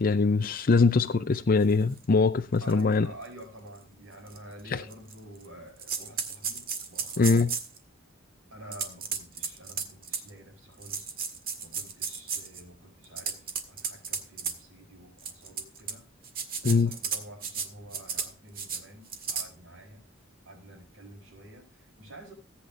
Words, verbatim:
يعني مش لازم تذكر اسمه، يعني مواقف مثلا معينة. آه ايوه طبعا، يعني انا ليا برضو آه، واحد صاحبي مؤخرا. امم. انا ما كنتش انا ما كنتش لاقي نفسي خالص، ما كنتش آه، ما كنتش عارف اتحكم في نفسيتي وفي اعصابي وكده. امم. صاحبي دوت عشان هو يعرفني من زمان، قعد معايا، قعدنا نتكلم شويه. مش عايز